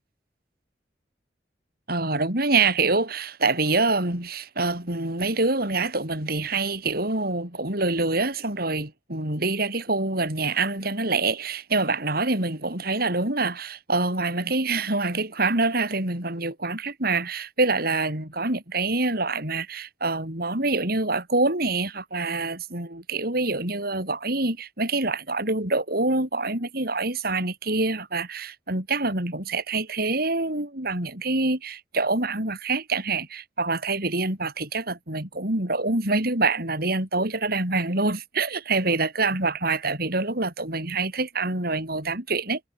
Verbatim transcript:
Ờ, đúng đó nha, kiểu, tại vì á, ừm, ờ, ừm, mấy đứa con gái tụi mình thì hay, kiểu, cũng lười lười á, xong rồi, ừm, đi ra cái khu gần nhà ăn cho nó lẹ. Nhưng mà bạn nói thì mình cũng thấy là đúng là, ờ, ngoài mấy cái ngoài cái quán đó ra thì mình còn nhiều quán khác mà. Với lại là có những cái loại mà, ờ, món ví dụ như gỏi cuốn nè, hoặc là s kiểu, ví dụ như, ơ, gỏi mấy cái loại gỏi đu đủ, gỏi mấy cái gỏi xoài này kia, hoặc là, ừm, chắc là mình cũng sẽ thay thế bằng những cái chỗ mà ăn vặt khác chẳng hạn. Hoặc là thay vì đi ăn vặt thì chắc là mình cũng rủ mấy đứa bạn là đi ăn tối cho nó đàng hoàng luôn, thay vì là cứ ăn vặt hoài, tại vì đôi lúc là tụi mình hay thích ăn rồi ngồi tám chuyện ấy.